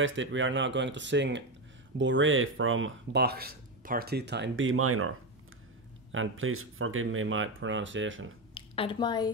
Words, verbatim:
We are now going to sing Bourrée from Bach's Partita in B minor. And please forgive me my pronunciation. And my